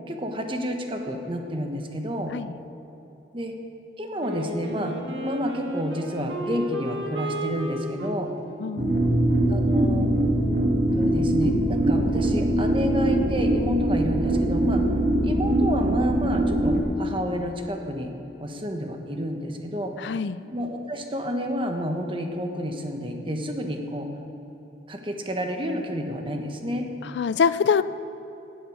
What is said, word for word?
結構はちじゅう近くなってるんですけど、はい。で、今はですね、まあ、まあまあ結構実は元気には暮らしてるんですけど、うん。あの、そうですね、なんか私、姉がいて妹がいるんですけど、まあ、妹はまあまあちょっと母親の近くには住んではいるんですけど、はい。まあ、私と姉はまあ本当に遠くに住んでいて、すぐにこう駆けつけられるような距離ではないんですね。ああ、じゃあ普段